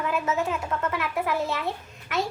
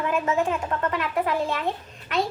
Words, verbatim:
घरात बघत राहतो. पप्पा पण आत्ताच आलेले आहेत आणि